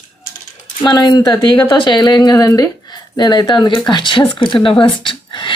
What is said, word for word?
మనం ఇంత తీగతో చేయలేం కదండి. నేనైతే అందుకే కట్ చేసుకుంటున్నా ఫస్ట్.